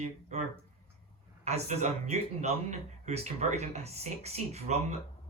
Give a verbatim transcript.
or as does a mutant nun who is converted into a sexy drum